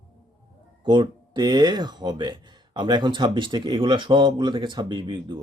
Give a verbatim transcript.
করতে হবে। আমরা এখন ছাব্বিশ থেকে এগুলো সবগুলো থেকে ছাব্বিশ বিয়োগ দেব।